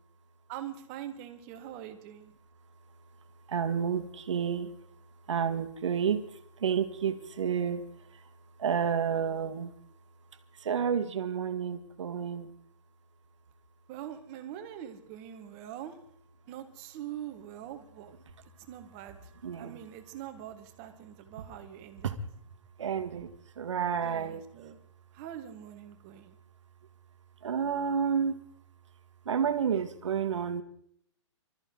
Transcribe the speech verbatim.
I'm fine, thank you. How are you doing? I'm okay. I'm great. Thank you too. Um, so how is your morning going? Well, my morning is going well. Not too well, but it's not bad. I Yeah. mean, it's not about the starting, it's about how you end it. And it's Yeah, right. so how is your morning going? Um, my morning is going on.